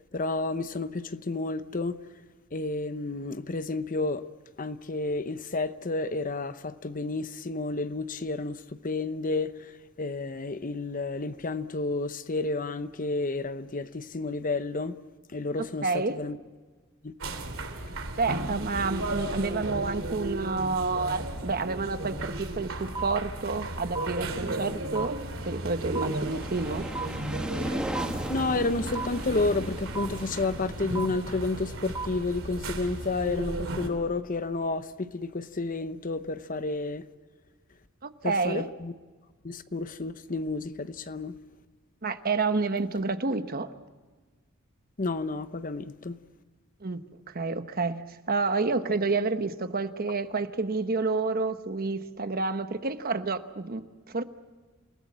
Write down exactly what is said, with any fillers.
però mi sono piaciuti molto e mh, per esempio anche il set era fatto benissimo, le luci erano stupende, eh, il- l'impianto stereo anche era di altissimo livello e loro sono stati Ok. veramente... Beh, ma mm, avevano anche un, uh, beh, avevano qualche tipo di supporto ad aprire il concerto? Ti ricordo, immagino sì, no? No, erano soltanto loro perché appunto faceva parte di un altro evento sportivo, di conseguenza erano proprio loro che erano ospiti di questo evento per fare, Ok, per fare un excursus di musica, diciamo. ma era un evento gratuito? No, no, a pagamento. Mm, ok, ok. Ah, io credo di aver visto qualche, qualche video loro su Instagram, perché ricordo, mm, for-